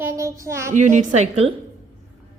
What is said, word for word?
unit cycle